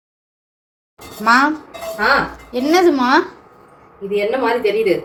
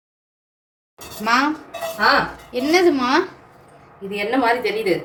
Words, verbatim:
மா. ஆ என்னதுமா இது? என்ன மாதிரி தெரியுது?